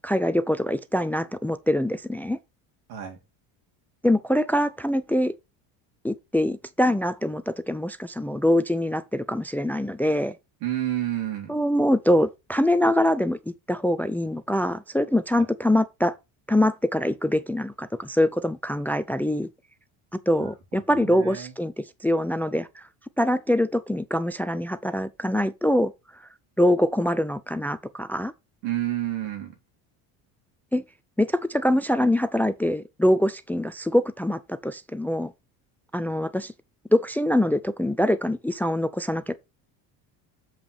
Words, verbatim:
海外旅行とか行きたいなって思ってるんですね。はい。でもこれから貯めていって行きたいなって思った時は、もしかしたらもう老人になってるかもしれないので、うーん。そう思うと、貯めながらでも行った方がいいのか、それともちゃんと貯まった貯まってから行くべきなのかとか、そういうことも考えたり、あと、なるやっぱりほど老後資ね。金って必要なので、働ける時にがむしゃらに働かないと、老後困るのかなとか、うーん。え、めちゃくちゃがむしゃらに働いて、老後資金がすごく貯まったとしても、あの、私、独身なので特に誰かに遺産を残さなきゃ